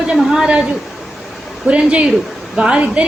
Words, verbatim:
మహారాజు పురంజయుడు వారిద్దరి